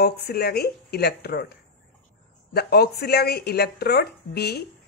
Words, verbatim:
auxiliary electrode. The auxiliary electrode B